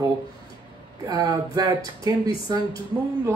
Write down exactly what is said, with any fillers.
uh, that can be sung to moonlight.